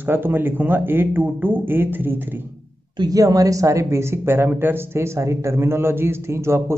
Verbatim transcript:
उसका तो मैं लिखूंगा ए to to A three three. तो ये हमारे सारे बेसिक पैरामीटर्स थे, सारी टर्मिनोलॉजीज थी जो आपको